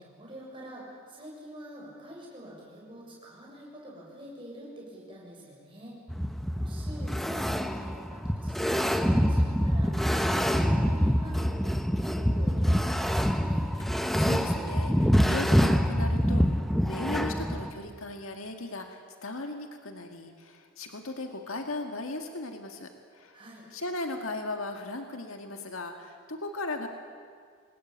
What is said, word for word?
同僚から最近は若い人が敬語を使わないことが増えているって聞いたんですよね。もし伝わりにくくなり、仕事で誤解が生まれやすくなります。社内の会話はフランクになりますが、どこからが